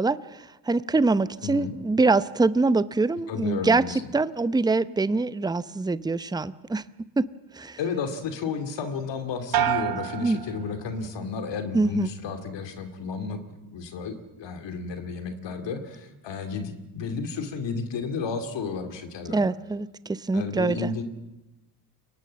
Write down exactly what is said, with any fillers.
Hani, kırmamak Hı için hı. biraz tadına bakıyorum. Çok Imm, anlıyorum diyorsun. gerçekten o bile beni rahatsız ediyor şu an. Evet, aslında çoğu insan bundan bahsediyor. Rafine şekeri bırakan insanlar eğer Hı uzun bir hı. süre artık gerçekten kullanmadıysa, yani, ürünlerinde, yemeklerde, eee, yedi belli bir süre sonra yediklerinde rahatsız oluyorlar bu şekerden. Evet, evet, Eğer kesinlikle böyle öyle. ilgi